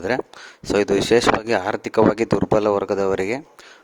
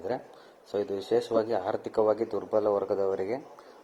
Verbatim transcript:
so ಇದು ವಿಶೇಷವಾಗಿ ಆರ್ಥಿಕವಾಗಿ ದುರ್ಬಲ ವರ್ಗದವರಿಗೆ